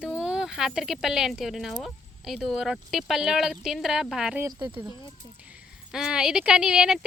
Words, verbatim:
ಇದು ಹಾತರ್ಗಿ ಪಲ್ಯ ಅಂತೀವ್ರಿ ನಾವು. ಇದು ರೊಟ್ಟಿ ಪಲ್ಯ ಒಳಗೆ ತಿಂದ್ರೆ ಭಾರಿ ಇರ್ತೈತಿ ಇದು. ಇದಕ್ಕೆ ನೀವೇನಂತ